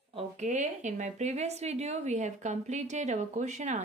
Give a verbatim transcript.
Okay, in my previous video we have completed our question answer.